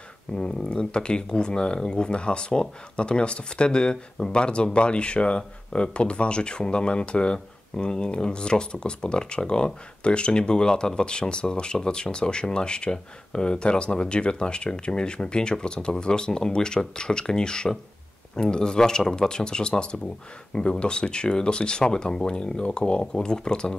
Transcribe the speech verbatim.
takie ich główne, główne hasło. Natomiast wtedy bardzo bali się podważyć fundamenty wzrostu gospodarczego. To jeszcze nie były lata dwa tysiące, zwłaszcza dwa tysiące osiemnaście, teraz nawet dziewiętnaście, gdzie mieliśmy pięć procent wzrost. On był jeszcze troszeczkę niższy. Zwłaszcza rok dwa tysiące szesnasty był, był dosyć, dosyć słaby, tam było nie, około, około dwa procent